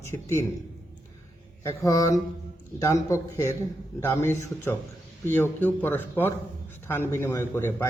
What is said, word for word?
তিন। এখন ডান পক্ষের ডামির সূচক পি ও কিউ পরস্পর স্থান বিনিময় করে পাই